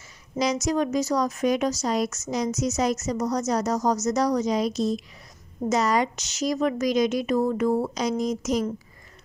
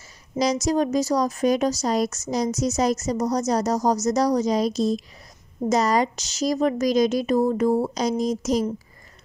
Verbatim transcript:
Nancy would be so afraid of Sikes, Nancy Sikes से बहुत ज़्यादा खौफज़दा हो जाएगी, that she would be ready to do any thing,